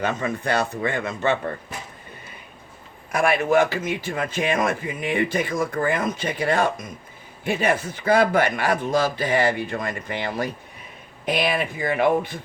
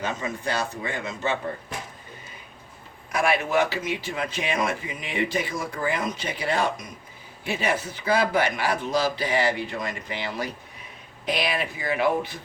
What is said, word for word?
I'm from the south, so we're having proper. I'd like to welcome you to my channel. If you're new, take a look around, check it out, and hit that subscribe button. I'd love to have you join the family. And if you're an old